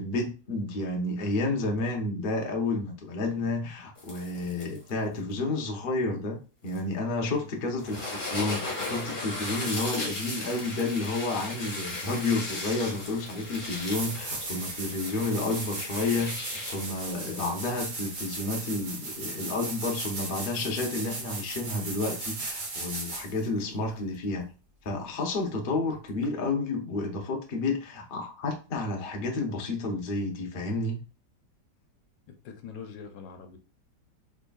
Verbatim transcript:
بت يعني أيام زمان ده أول ما اتولدنا، وبتاع التلفزيون الصغير ده، يعني أنا شُفت كذا تلفزيون، شُفت التلفزيون اللي هو القديم أوي ده اللي هو عامل راديو صغير ما تقولش عليه تلفزيون، ثم التلفزيون الأكبر شوية، ثم بعدها التلفزيونات ال الأكبر، ثم بعدها الشاشات اللي إحنا عايشينها دلوقتي والحاجات الsmart اللي فيها. فحصل تطوّر كبير أوي وإضافات كبير حتى على الحاجات البسيطة اللي زي دي، فاهمني؟ التكنولوجيا في العربي.